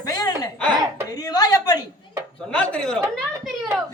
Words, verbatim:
பெயர் என்ன தெரியுமா? எப்படி சொன்னால் தெரிய வரும்.